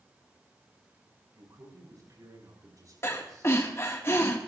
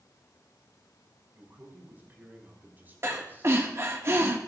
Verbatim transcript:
Mukoki was peering up into space.